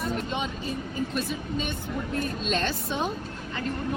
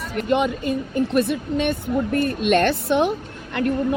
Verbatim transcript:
your in- inquisitiveness would be less, sir, and you would not